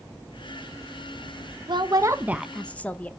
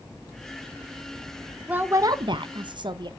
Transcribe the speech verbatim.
Well, what of that? Asked Sylvia.